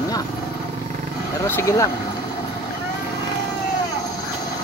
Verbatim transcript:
nga. Pero sige lang.